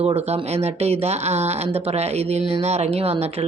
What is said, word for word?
കൊടുക്കാം. എന്നിട്ട് ഇത് എന്താ പറയുക ഇതിൽ നിന്ന് ഇറങ്ങി വന്നിട്ടുള്ള